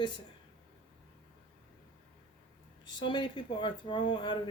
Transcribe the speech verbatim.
Listen. So many people are thrown out of